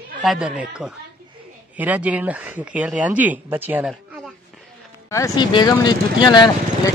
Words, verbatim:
इधर देखो हीरा जी खेल रहे हैं जी बच्चियां नाल। असीं बेगम ने जुत्तियां लैन